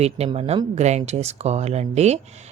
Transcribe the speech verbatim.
వీటిని మనం గ్రైండ్ చేసుకోవాలండి.